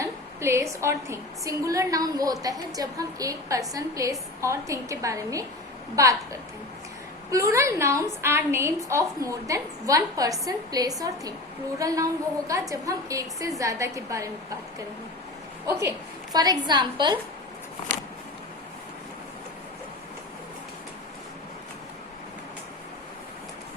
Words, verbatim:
Place और thing. Singular noun वो होता है जब हम एक पर्सन, प्लेस और थिंग के बारे में बात करते हैं। Plural nouns are names of more than one person, place और थिंग। प्लूरल नाउन वो होगा जब हम एक से ज्यादा के बारे में बात करेंगे। Okay, for example